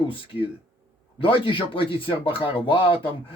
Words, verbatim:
русские. Давайте еще платить Сербо-хорватам,